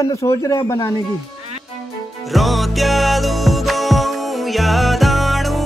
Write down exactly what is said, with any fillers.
सोच रहे हैं बनाने की।